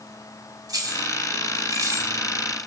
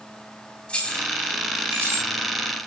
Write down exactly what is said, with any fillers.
(no speech)